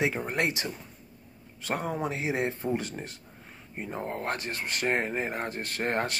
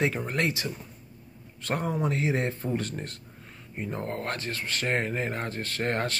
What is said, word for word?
they can relate to. So I don't want to hear that foolishness. You know, oh, I just was sharing that. I just share. I